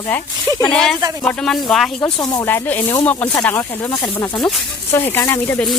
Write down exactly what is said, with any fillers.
মানে বৰ্তমান ল'ৰা আহি গ'ল চ' মই ওলাই দিলোঁ এনেও মই কনচা ডাঙৰ খেলুৱৈ মই খেলিব নাজানো চ' সেইকাৰণে আমি এতিয়া বেডমিণ্টন